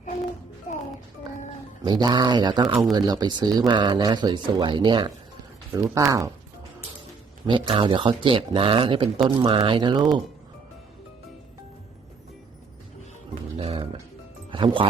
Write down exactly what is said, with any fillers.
ไม่ได้เราต้องเอาเงินเราไปซื้อมานะสวยๆเนี่ยรู้เปล่าไม่เอาเดี๋ยวเขาเจ็บนะนี่เป็นต้นไม้นะลูกดูหน้ามาทำขวัญ